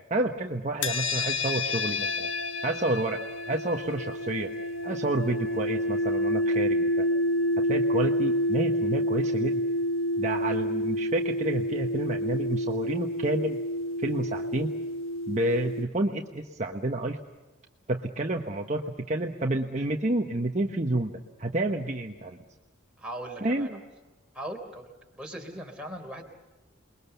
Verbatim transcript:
انا بتكلم في واحد مثلا عايز اصور شغلي مثلا، عايز اصور ورق، عايز اصور صوره شخصيه، عايز اصور فيديو كويس مثلا وانا في خارج بتاع، هتلاقي الكواليتي مية في المية كويسه جدا. ده على مش فاكر كده كان فيها فيلم اجنبي مصورينه كامل، فيلم ساعتين بتليفون اس اس عندنا ايفون. انت بتتكلم في موضوع، انت بتتكلم طب ال ميتين ال ميتين في زوم ده هتعمل بيه ايه انت هندسه؟ هقول لك انا فاهم؟ هقول لك هقول لك بص يا سيدي، انا فعلا الواحد